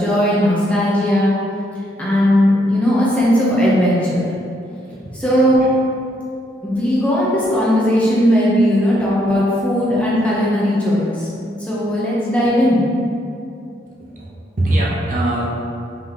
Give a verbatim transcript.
joy, nostalgia, and you know, a sense of adventure. So we'll go on this conversation where we, you know, talk about food and culinary choice. So let's dive in. Yeah, uh,